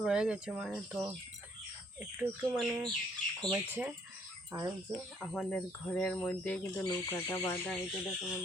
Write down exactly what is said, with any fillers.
রয়ে গেছে মানে, তো একটু একটু মানে কমেছে। আর যে আমাদের ঘরের মধ্যে কিন্তু নৌকাটা বাঁধা, এই যে দেখুন